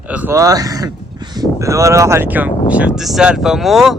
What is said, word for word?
اخوان الورا حالكم، شفت السالفة مو؟